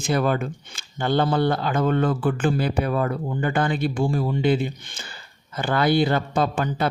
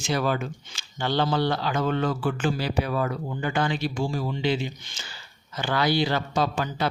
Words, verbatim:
చేసేవాడు. నల్లమల్ల అడవుల్లో గొడ్లు మేపేవాడు. ఉండటానికి భూమి ఉండేది. రాయి రప్ప పంట